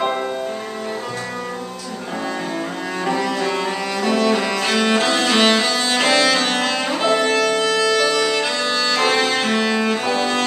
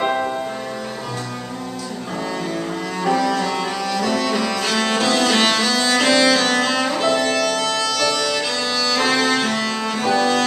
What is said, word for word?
(no speech)